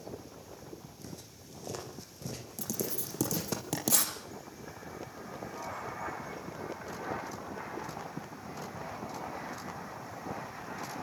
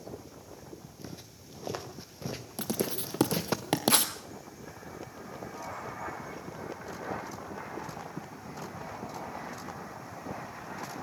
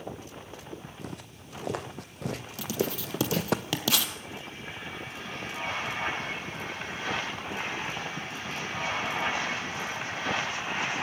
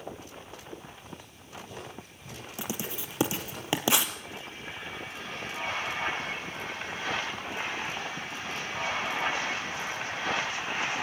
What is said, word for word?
(no speech)